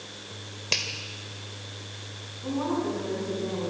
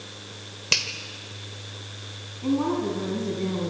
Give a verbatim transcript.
In one of the buildings again